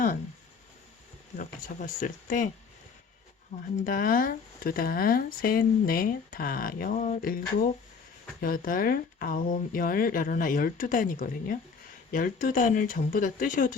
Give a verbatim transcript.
이렇게 접었을 때 한 단, 두 단, 셋, 넷, 다, 열, 일곱, 여덟, 아홉, 열, 열하나, 열두 단이거든요. 열두 단을 전부 다 뜨셔도